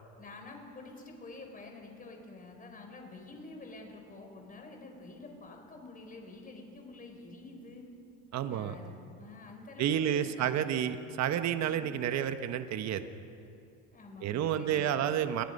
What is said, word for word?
நானா பிடிச்சிட்டு போய் என் பையனை நிற்க வைக்கிறேன். அதான் நாங்களாம் வெயிலே விளையாண்டுருக்கோம். ஒரு நேரம் என்ன வெயில பார்க்க முடியல, வெயில நிற்க முடியல, எரியுது. ஆமா. ஆ அந்த வெயிலு, அளவுக்கு சகதி, சகதினாலே இன்னைக்கு நெறைய பேருக்கு என்னன்னு தெரியாது. ஆமா வெறும் வந்து வெயில். அதாவது ம